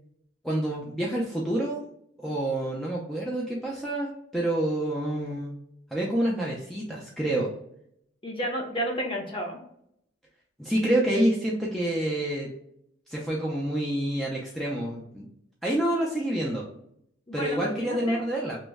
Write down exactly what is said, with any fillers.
cuando viaja al futuro, o no me acuerdo qué pasa, pero había como unas navecitas, creo. Y ya no, ya no te enganchaba. Sí, creo que ahí siento que se fue como muy al extremo. Ahí no la seguí viendo, pero Bueno, igual quería terminar fíjate de verla.